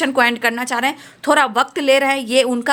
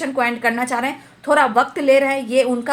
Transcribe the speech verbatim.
को एंड करना चाह रहे हैं, थोड़ा वक्त ले रहे हैं, ये उनका